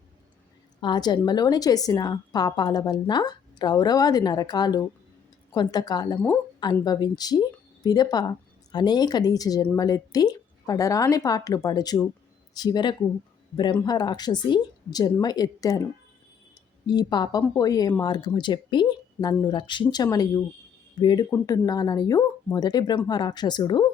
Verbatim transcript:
ఆ జన్మలోని చేసిన పాపాల వలన రౌరవాది నరకాలు కొంతకాలము అనుభవించి పిదప అనేక నీచ జన్మలెత్తి పడరాని పాటలు పడుచు చివరకు బ్రహ్మ రాక్షసి జన్మ ఎత్తాను. ఈ పాపం పోయే మార్గము చెప్పి నన్ను రక్షించమనియు వేడుకుంటున్నాననియు మొదటి బ్రహ్మ రాక్షసుడు